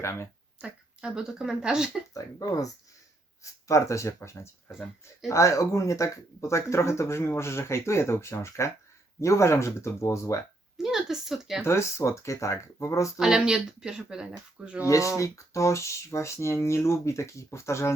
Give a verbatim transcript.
Instagramie. Tak, albo do komentarzy. Tak, bo warto się pośmiać razem. Ale ogólnie tak, bo tak mm-hmm. trochę to brzmi może, że hejtuję tą książkę. Nie uważam, żeby to było złe. Nie no, to jest słodkie. To jest słodkie, tak. Po prostu... Ale mnie pierwsze pytanie tak wkurzyło. Jeśli ktoś właśnie nie lubi takich powtarzalnych